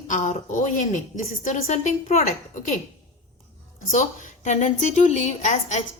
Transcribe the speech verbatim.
R O N A. This is the resulting product. Okay. So tendency to leave as H